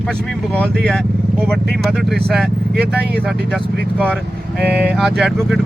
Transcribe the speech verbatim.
ਪੱਛਮੀ ਬੰਗਾਲ ਦੀ ਹੈ, ਉਹ ਵੱਡੀ ਮਦਰ ਟੈਰੇਸਾ ਹੈ। ਇੱਦਾਂ ਹੀ ਸਾਡੀ ਜਸਪ੍ਰੀਤ ਕੌਰ ਅੱਜ ਐਡਵੋਕੇਟ